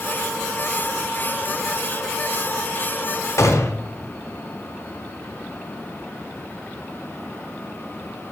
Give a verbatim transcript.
(no speech)